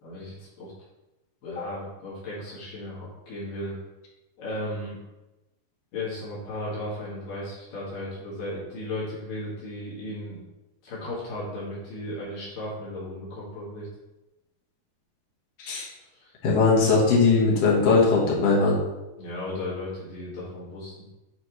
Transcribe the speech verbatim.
Aber wenn ich jetzt auf, ja, auf Gangster-Schiene gehen will, ähm, ja, ist nochmal Paragraph einunddreißig, da hat halt über se- die Leute geredet, die ihn verkauft haben, damit die eine Strafminderung bekommen vor Gericht. Ja, waren das auch die, die mit beim Goldraub dabei waren? Ja, oder Leute, die davon wussten.